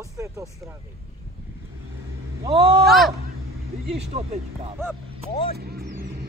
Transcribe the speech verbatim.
Z této strany. No! Vidíš to teďka? Pojď!